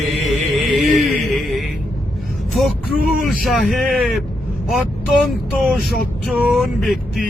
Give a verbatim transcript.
ফখরুল সাহেব অত্যন্ত সজ্জন ব্যক্তি।